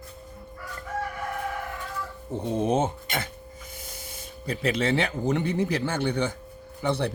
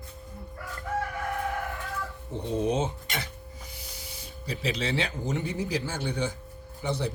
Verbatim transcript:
โอ้โหเผ็ดๆเลยเนี่ยโอ้โหน้ำพริกนี่เผ็ดมากเลยเธอเราใส่